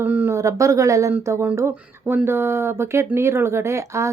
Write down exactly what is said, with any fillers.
ರಬ್ಬರ್ಗಳೆಲ್ಲನೂ ತಗೊಂಡು ಒಂದು ಬಕೆಟ್ ನೀರೊಳಗಡೆ ಹಾಕಿ